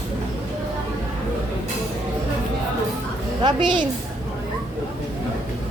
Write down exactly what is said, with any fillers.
Robin!